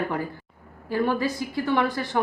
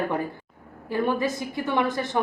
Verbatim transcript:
করে। এর মধ্যে শিক্ষিত মানুষের